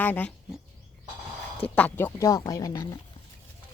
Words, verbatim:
ได้ไหมที่ตัดยกยอกไว้วันนั้น